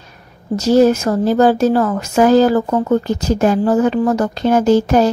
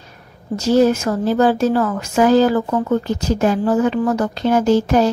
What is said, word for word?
ଯିଏ ଶନିବାର ଦିନ ଅସହାୟ ଲୋକଙ୍କୁ କିଛି ଦାନ ଧର୍ମ ଦକ୍ଷିଣା ଦେଇଥାଏ